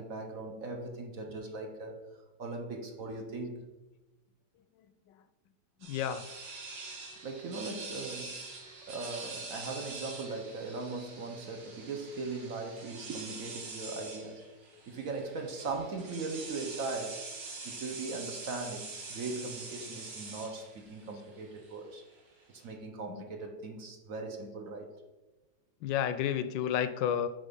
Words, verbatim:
background, everything judges like uh, Olympics. What do you think? Yeah, Like, you know, like, uh, uh, I have an example like uh, Elon Musk once said, the biggest skill in life is communicating your ideas. If you can explain something clearly to a child, it will be understand it. Great communication is not speaking complicated words. It's making complicated things very simple, right? yeah, I agree with you. Like, uh,